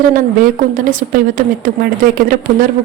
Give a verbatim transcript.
ನಾನು ಬೇಕು ಅಂತಲೇ ಸ್ವಲ್ಪ ಇವತ್ತು ಮೆತ್ತಗೆ ಮಾಡಿದ್ದು, ಯಾಕೆಂದರೆ ಪುನರ್